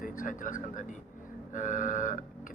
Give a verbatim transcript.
Saya jelaskan tadi, uh,